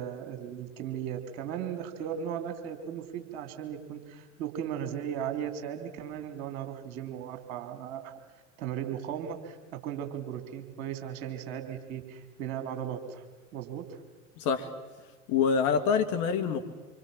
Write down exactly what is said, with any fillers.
الكميات. كمان اختيار نوع الأكل هيكون مفيد عشان يكون له قيمة غذائية عالية، تساعدني كمان لو أنا هروح الجيم وأرفع تمارين مقاومة أكون باكل بروتين كويس عشان يساعدني في بناء العضلات. مظبوط؟ صح. وعلى طاري تمارين المقاومة